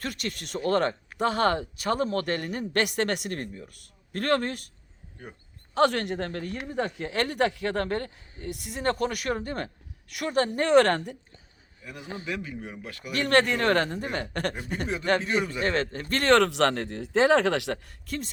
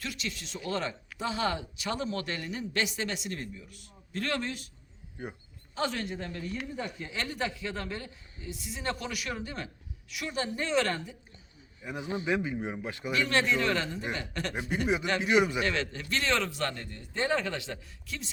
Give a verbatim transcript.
Türk çiftçisi olarak daha çalı modelinin beslemesini bilmiyoruz. Biliyor muyuz? Yok. Az önceden beri yirmi dakika, elli dakikadan beri sizinle konuşuyorum değil mi? Şurada ne öğrendin? En azından ben bilmiyorum. Başkaları bilmediğini öğrendin değil mi? Evet. Ben bilmiyordum, biliyorum zaten. Evet, biliyorum zannediyor. Değerli arkadaşlar, kimse